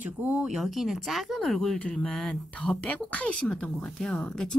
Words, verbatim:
주고 여기는 작은 얼굴들만 더 빼곡하게 심었던 것 같아요. 그러니까